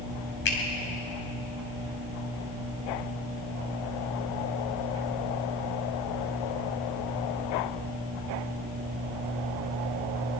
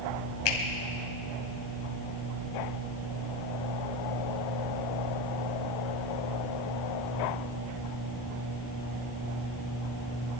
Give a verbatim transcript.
(no speech)